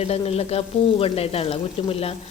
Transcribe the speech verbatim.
ഇടങ്ങളിലൊക്കെ പൂവുണ്ടായിട്ടാണല്ലോ കുറ്റുമുല്ല